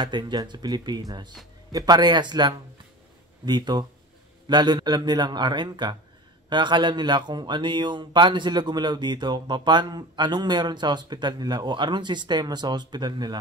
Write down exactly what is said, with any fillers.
natin dyan sa Pilipinas, eh parehas lang dito. Lalo na alam nilang R N ka. Nakakalam nila kung ano yung, paano sila gumalaw dito, paano, anong meron sa hospital nila, o anong sistema sa hospital nila.